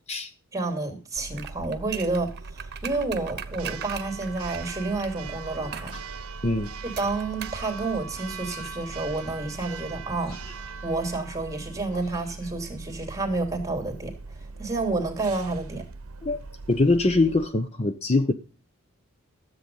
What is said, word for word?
这样的情况。我会觉得，因为我我我爸他现在是另外一种工作状态，嗯就当他跟我倾诉情绪的时候，我能一下子觉得，哦，我小时候也是这样跟他倾诉情绪，只是他没有 get 到我的点，但现在我能 get 到他的点。我觉得这是一个很好的机会。